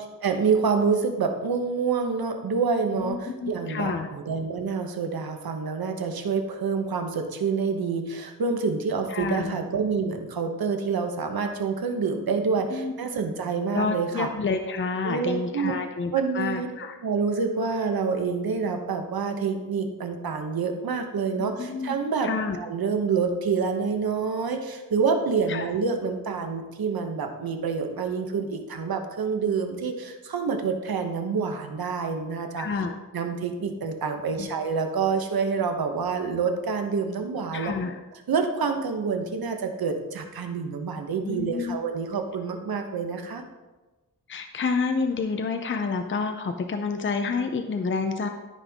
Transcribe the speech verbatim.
แอบมีความรู้สึกแบบง่วง ๆ เนาะ ด้วยเนาะ อืม คอย่างแบ่บหมูะ แดงมะนาวโซดาฟังแล้วน่าจะช่วยเพิ่มความสดชื่นได้ดี รวมถึงที่ออฟคฟิ่ศอะค่ะ ะ ก็มีเหมือนเคาน์เตอร์ที่เราสามารถชงเครื่องดื่มได้ด้วย อืม น่าสนใจมยากเลยคอดเยี่่ยะ มเลยค่ะ โอ้ ดีค่ะ ดีวันนมีา้ก ๆ ค่ะ เรารู้สึกว่า เราเองได้รับแบบว่าเทคนิคต่าง ๆ เยอะมากเลยเนาะ อืม ทั้งแบบค่กาะ รเริ่มลดทีละน้อย ๆ หรือว่าเปลี่ยนค่มาะ เลือกน้ำตาลที่มันแบบมีประโยชน์มากยิ่งขึ้น อีกทั้งแบบเครื่องดื่มที่เข้ามาทดแทนน้ำหวานได้ น่าจคะ่ะ นำเทคนิคต่าง ๆ ไปใช้ แล้วก็ช่วยให้เราแบบว่าลดการดื่มน้ำหวาน คแล้ว่ะ ลดความกังวลที่น่าจะเกิดจากการดื่มน้ำหวานได้อืดีเลยค่ะ วันนี้ขอบคุณม มาก ๆ เลยนะคะ ค่ะ ยินดีด้วยค่ะ แล้วก็ขอเป็นกำลังใจให้อีก หนึ่ง แรงใจ